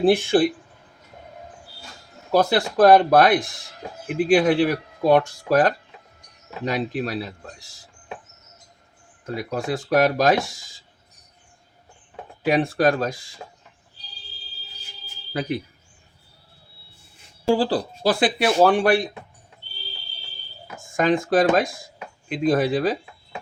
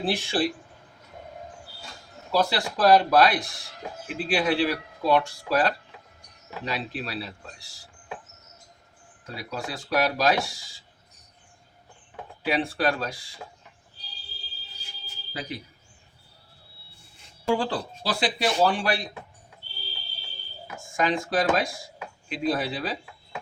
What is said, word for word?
নিশ্চয়ই cos square বাইশ, এদিকে হয়ে যাবে কট স্কোয়ার নাইনটি মাইনাস বাইশ। তাহলে কস স্কোয়ার বাইশ, টেন স্কোয়ার বাইশ নাকি করবো তো। কসেককে ওয়ান বাই সাইন স্কোয়ার বাইশ, এদিকে হয়ে যাবে